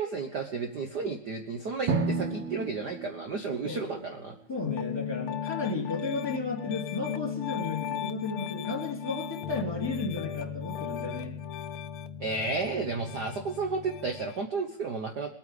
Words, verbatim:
に関して別にソニーって別にそんな一手先行ってるわけじゃないからな。むしろ後ろだからな。そうね、だからかなり後手後手に回ってる。スマホ市場により後手後手に回ってる。完全にスマホ撤退もあり得るんじゃないかって思ってるんだよね。ええー、でもさ、あそこスマホ撤退したら本当に作るもんなくなって